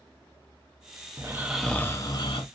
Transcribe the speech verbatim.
(no speech)